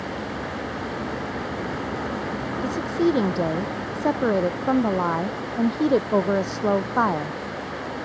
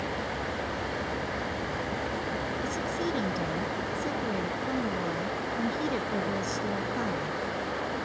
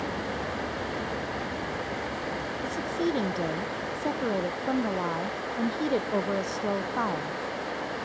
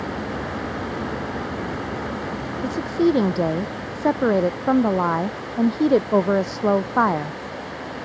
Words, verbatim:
The succeeding day, separate it from the lye and heat it over a slow fire.